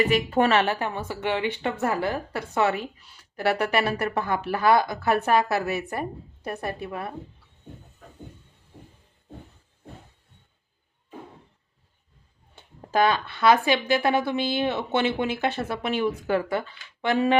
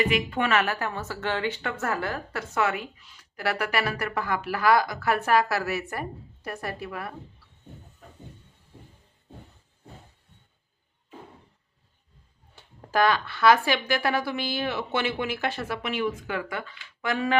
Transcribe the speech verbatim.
एक फोन आला त्यामुळे सगळं डिस्टर्ब झालं, तर सॉरी. तर आता त्यानंतर पहा आपला हा खालचा आकार द्यायचा आहे, त्यासाठी पहा आता हा शेप देताना तुम्ही कोणी कोणी कशाचा पण यूज करतं, पण